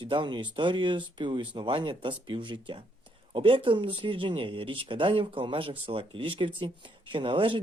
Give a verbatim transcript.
давню історію співіснування та співжиття. Об'єктом дослідження є річка Данівка у межах села Клішківці, що належить